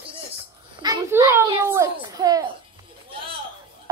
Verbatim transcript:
Look at this. I, I don't know what's